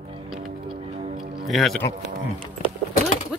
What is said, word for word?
意外とこの、うん。